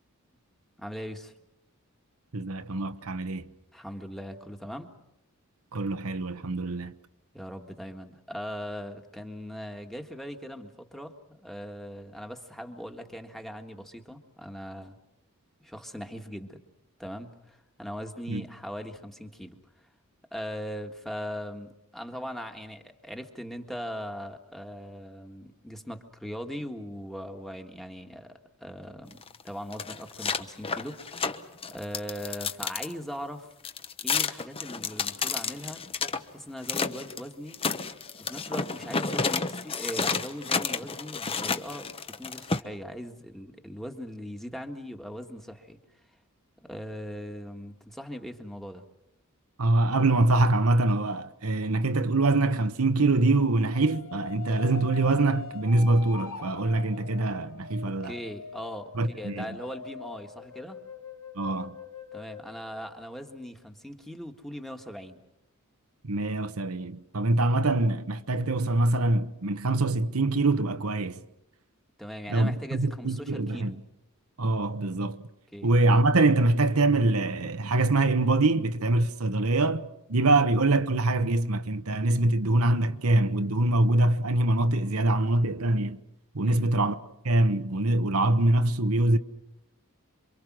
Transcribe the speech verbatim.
عامل ايه يا يوسف؟ ازيك يا مبارك عامل ايه؟ الحمد لله كله تمام. كله حلو الحمد لله. يا رب دايما. آه كان آه، جاي في بالي كده من فترة. آه انا بس حابب اقول لك يعني حاجة عني بسيطة. انا شخص نحيف جدا. تمام. انا وزني مم. حوالي خمسين كيلو. آه فانا طبعا ع- يعني عرفت ان انت آه جسمك رياضي و- ويعني يعني آه آه، طبعا وزنك اكتر من خمسين كيلو. آه فعايز اعرف ايه الحاجات اللي المفروض اعملها بحيث ان انا ازود وز- وزني، وفي نفس الوقت مش عايز ازود نفسي، آه، ازود يعني وزني بطريقه تكون غير صحيه. عايز ال- الوزن اللي يزيد عندي يبقى وزن صحي. آه تنصحني بايه في الموضوع ده؟ اه قبل ما انصحك عامة هو آه، انك انت تقول وزنك خمسين كيلو دي ونحيف فانت لازم تقول لي وزنك بالنسبة لطولك فاقول لك انت كده نحيف ولا لا. اوكي، اه بس اوكي، ده اللي هو البي ام اي صح كده؟ اه تمام. انا انا وزني خمسين كيلو وطولي مية وسبعين. مية وسبعين. طب انت عامة محتاج توصل مثلا من خمسة وستين كيلو تبقى كويس. تمام، يعني لو انا محتاج ازيد خمسة وستين خمستاشر كيلو ده حلو. كيلو. اه بالظبط. اوكي. وعامة انت محتاج تعمل آه، حاجة اسمها انبادي بتتعمل في الصيدلية. دي بقى بيقول لك كل حاجة في جسمك، انت نسبة الدهون عندك كام، والدهون موجودة في انهي مناطق زيادة عن مناطق تانية، ونسبة امم. العضلات كام، ون- والعظم نفسه بيوزن